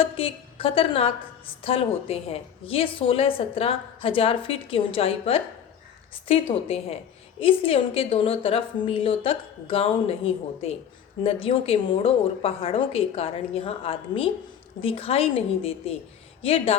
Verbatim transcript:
के खतरनाक स्थल होते हैं। ये सोलह सत्रह हजार फीट की ऊंचाई पर स्थित होते हैं, इसलिए उनके दोनों तरफ मीलों तक गांव नहीं होते। नदियों के मोड़ों और पहाड़ों के कारण यहाँ आदमी दिखाई नहीं देते। ये